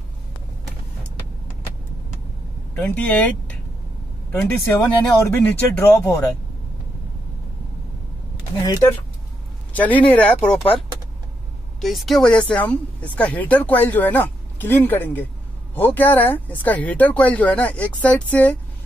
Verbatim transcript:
अट्ठाईस, सत्ताईस यानी और भी नीचे ड्रॉप हो रहा है। हीटर चल ही नहीं रहा है प्रॉपर, तो इसके वजह से हम इसका हीटर कॉइल जो है ना क्लीन करेंगे। हो क्या रहा है, इसका हीटर कॉइल जो है ना एक साइड से